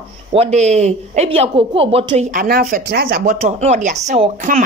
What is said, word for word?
wo de ebia kokoo boto yi ana fertilizer boto na wo de ase wo kama